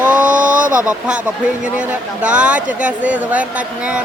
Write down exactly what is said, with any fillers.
โอ้แบบแบบพระแบบพิงอย่างนี้นะได้จะแกซีสบายตัดงาน